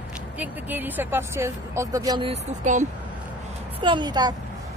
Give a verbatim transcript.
Piękny kieliszek, patrzcie, ozdobiony stówką. Skromnie tak.